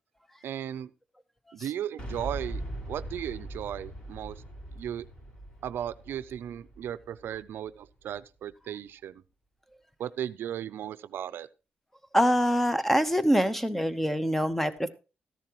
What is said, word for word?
And do you enjoy, what do you enjoy most you about using your preferred mode of transportation? What do you enjoy most about it? Uh, as I mentioned earlier, you know, my pref-